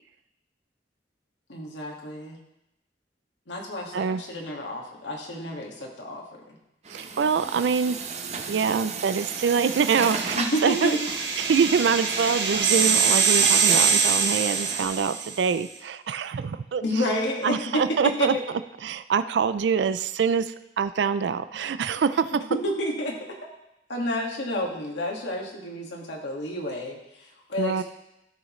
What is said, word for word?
Exactly. That's why I feel like I So, shoulda never offered I shoulda never accept the offer. well, I mean, yeah, but it's too late now. So you might as well just do like we were talking about and tell them, hey, I just found out today. Right? I called you as soon as I found out. And that should help me. That should actually give me some type of leeway. Or like Right.